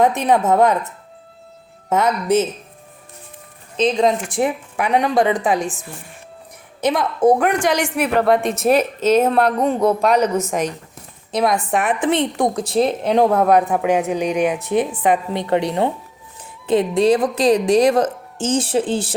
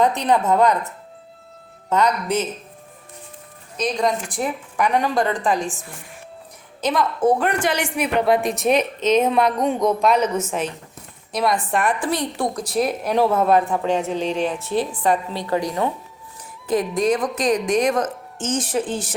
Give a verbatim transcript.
ભાતીના ભાવાર્થ ભાગ બે એ ગ્રંથ છે, પાના નંબર અડતાલીસમાં. એમાં ઓગણચાલીસમી પ્રભાતી છે એહ માગું ગોપાલ ગુસાઈ. એમાં સાતમી તુક છે, એનો ભાવાર્થ આપણે આજે લઈ રહ્યા છીએ. સાતમી કડીનો કે દેવ કે દેવ ઈશ ઈશ